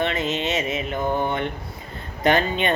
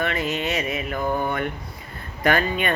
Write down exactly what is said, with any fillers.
ગણે રે લોલ. ધન્ય